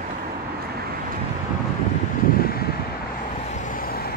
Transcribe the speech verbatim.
(no speech)